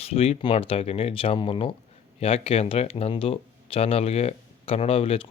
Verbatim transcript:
Sweet ಮಾಡ್ತಾಯಿದ್ದೀನಿ, ಜಾಮೂನು. ಯಾಕೆ ಅಂದರೆ ನಂದು ಚಾನಲ್ಗೆ ಕನ್ನಡ ವಿಲೇಜ್